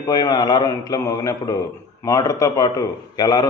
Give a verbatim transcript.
పోయిన అలారం ఇంట్లో మోగినప్పుడు మోటార్తో పాటు అలారం